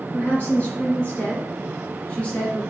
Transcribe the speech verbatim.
"Perhaps in the spring instead?" she said with